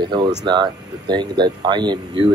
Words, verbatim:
The hill is not the thing that I am you.